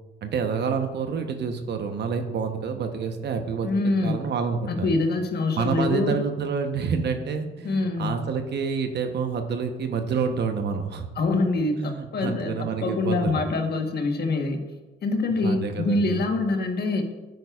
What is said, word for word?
అంటే ఎదగాలనుకోరు, ఇటు చూసుకోరు. ఉన్న లైఫ్ బాగుంది కదా! బతికేస్తే హ్యాపీగా బతికితే హ్మ్. చాలని నాకు వాళ్ళనుకుంటారు. ఎదగాల్సిన మన అవసరం మధ్య లేదు. తరగతిలో అంటే ఏంటంటే హ్మ్. ఆశలకి, ఇటేమో హద్దులకి మధ్యలో ఉంటామండి మనం. అవునండి. ఇది తప్ప అందుకనే మనకి తప్పకుండా ఇబ్బందులు. మాట్లాడుకోవాల్సిన విషయమే ఇది. ఎందుకంటే అదే కదండీ! వీళ్ళెలా ఉంటారంటే